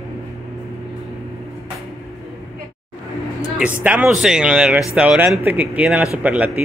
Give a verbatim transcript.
Estamos en el restaurante que queda en la Superlatina.